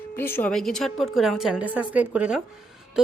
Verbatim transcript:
Please সবাইকে ঝটপট করে আমার চ্যানেলটা সাবস্ক্রাইব করে দাও। তো